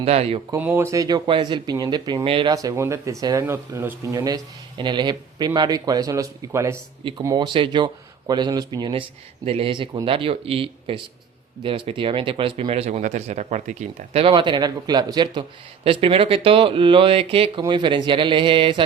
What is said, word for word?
secundario. ¿Cómo sé yo cuál es el piñón de primera, segunda, tercera en los, en los piñones en el eje primario y cuáles son los y cuáles y cómo sé yo cuáles son los piñones del eje secundario y pues de respectivamente cuál es primero, segunda, tercera, cuarta y quinta? Entonces vamos a tener algo claro, ¿cierto? Entonces primero que todo lo de que cómo diferenciar el eje de esa